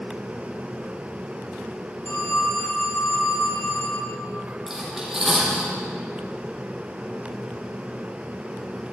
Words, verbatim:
(no speech)